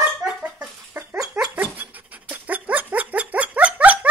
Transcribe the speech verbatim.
(no speech)